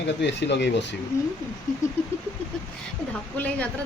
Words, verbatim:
तू एसी लगे बस धापू लगे यात्रा